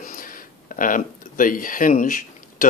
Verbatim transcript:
Um, the hinge